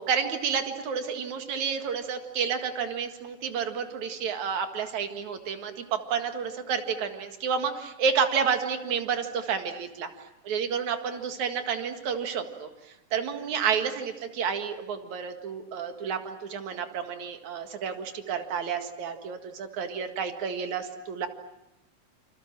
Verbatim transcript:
कारण की तिला तिचं थोडंसं इमोशनली थोडंसं केलं का कन्विन्स मग ती बरोबर थोडीशी अ, आपल्या साइडनी होते. मग ती पप्पांना थोडंसं करते कन्विन्स किंवा मग एक आपल्या बाजूने एक मेंबर असतो फॅमिलीतला. जेणेकरून आपण दुसऱ्यांना कन्विन्स करू शकतो. तर मग मी आईला सांगितलं, की "आई बघ बरं तू अ, तुला पण तुझ्या मनाप्रमाणे अ, सगळ्या गोष्टी करता आल्या असत्या किंवा तुझं करियर काही केलं असतं तुला."